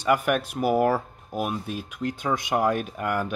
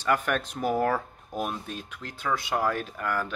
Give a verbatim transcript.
affects more on the Twitter side and